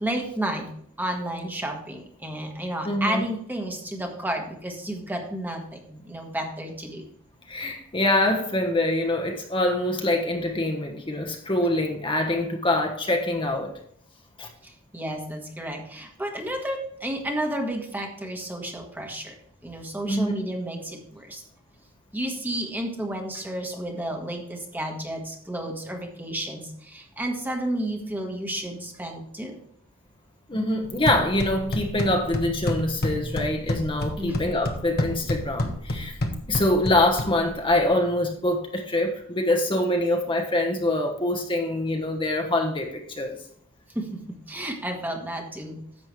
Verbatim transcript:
late night online shopping and you know Mm-hmm. adding things to the cart because you've got nothing you know better to do. Yeah, I've been there. You know, it's almost like entertainment, you know, scrolling, adding to cart, checking out. Yes, that's correct. But another a- another big factor is social pressure. You know, social media makes it worse. You see influencers with the latest gadgets, clothes, or vacations, and suddenly you feel you should spend too. Hmm. Yeah, you know, keeping up with the Jonases, right, is now keeping up with Instagram. So last month, I almost booked a trip because so many of my friends were posting, you know, their holiday pictures. I felt that too.